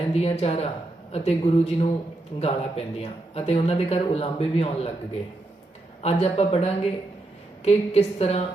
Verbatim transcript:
ਰਹਿੰਦੀਆਂ ਚਾਰਾ ਅਤੇ ਗੁਰੂ ਜੀ ਨੂੰ ਗਾਲਾਂ ਪੈਂਦੀਆਂ ਅਤੇ ਉਹਨਾਂ ਦੇ ਘਰ ਉਲਾਂਭੇ ਵੀ ਆਉਣ ਲੱਗ ਗਏ। ਅੱਜ ਆਪਾਂ ਪੜ੍ਹਾਂਗੇ ਕਿ ਕਿਸ ਤਰ੍ਹਾਂ